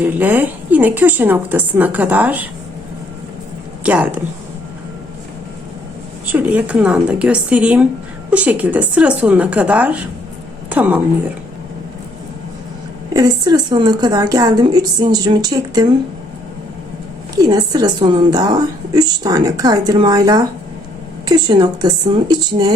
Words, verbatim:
Yine köşe noktasına kadar geldim. Şöyle yakından da göstereyim. Bu şekilde sıra sonuna kadar tamamlıyorum. Evet, sıra sonuna kadar geldim. üç zincirimi çektim. Yine sıra sonunda üç tane kaydırmayla köşe noktasının içine